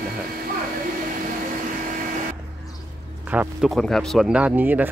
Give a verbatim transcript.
นะฮะครับทุกคนครับส่วนด้านนี้นะครับ